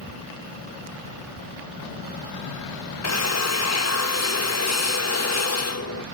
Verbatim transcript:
(no speech)